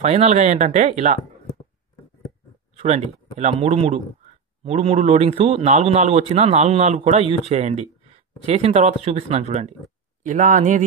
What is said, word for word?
ఫైనల్గా ఏంటంటే ఇలా చూడండి, ఇలా మూడు మూడు మూడు మూడు లోడింగ్స్ నాలుగు నాలుగు వచ్చినా నాలుగు నాలుగు కూడా యూజ్ చేయండి. చేసిన తర్వాత చూపిస్తున్నాను చూడండి. ఇలా అనేది